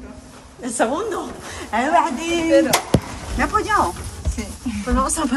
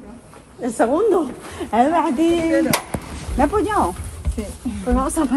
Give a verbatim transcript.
El segundo. A ver, a ti. ¿Me ha apoyado? Sí. Pues vamos a